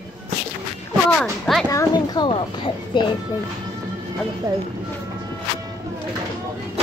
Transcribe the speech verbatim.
Come on, right now I'm in co-op. Seriously, on the phone.